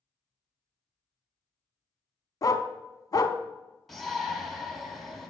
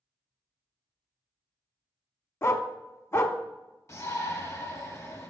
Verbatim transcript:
(no speech)